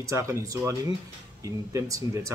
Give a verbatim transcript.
早跟你说，您in dem Zinwert